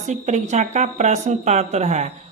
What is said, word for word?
वार्षिक परीक्षा का प्रश्न पत्र है।